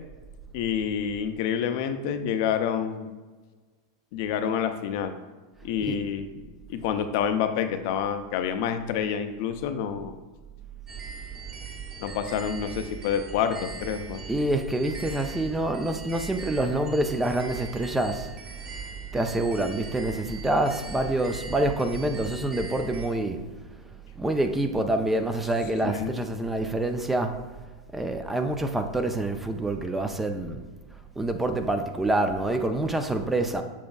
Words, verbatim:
y increíblemente llegaron, llegaron a la final. Y, Y, y cuando estaba Mbappé, que, estaba, que había más estrellas incluso, no, no pasaron, no sé si fue de cuartos, tres, cuatro. y es que, viste, es así, no, no, no siempre los nombres y las grandes estrellas te aseguran, viste, necesitas varios, varios condimentos, es un deporte muy, muy de equipo también, más allá de que las estrellas hacen la diferencia, eh, hay muchos factores en el fútbol que lo hacen un deporte particular, ¿no? Y con mucha sorpresa.